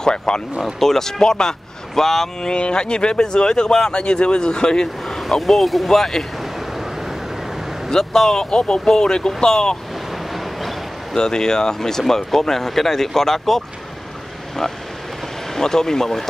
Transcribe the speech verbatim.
khỏe khoắn, tôi là sport mà. Và hãy nhìn phía bên dưới thưa các bạn, hãy nhìn phía bên dưới, ống bô cũng vậy, rất to, ốp ống bô này cũng to. Giờ thì mình sẽ mở cốp này, cái này thì có đá cốp. Đấy. Mà thôi mình mở bằng tay.